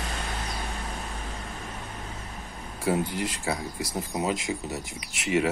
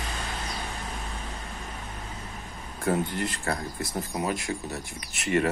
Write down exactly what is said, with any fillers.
Cano de descarga, porque senão fica a maior dificuldade. Tive que tirar.